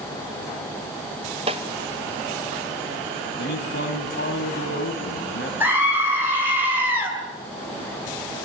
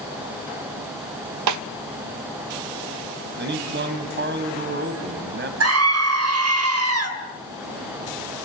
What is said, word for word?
Anything